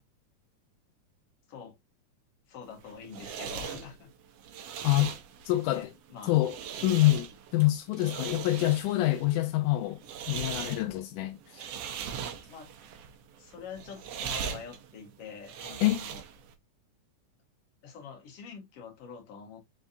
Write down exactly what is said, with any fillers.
そう、そうだといいんですけど。あ、そっか。で、まあ、そう。うん。でもそうですか。やっぱりじゃあ将来お医者様を見られるんですね。まあ、それはちょっとまだ迷っていて、え、その医師免許は取ろうとは思っ